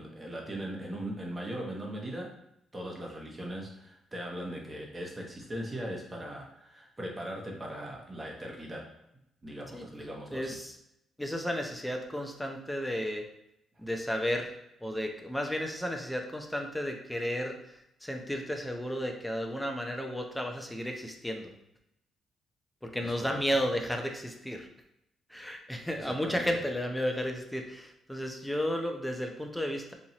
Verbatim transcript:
la tienen en, un, en mayor o menor medida. Todas las religiones te hablan de que esta existencia es para prepararte para la eternidad, digamos, sí. digamos es, es esa necesidad constante de, de saber, o de, más bien es esa necesidad constante de querer sentirte seguro de que de alguna manera u otra vas a seguir existiendo. Porque nos da miedo dejar de existir. A mucha gente le da miedo dejar de existir. Entonces yo, desde el punto de vista